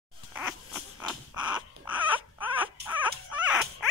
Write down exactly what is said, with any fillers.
(no speech)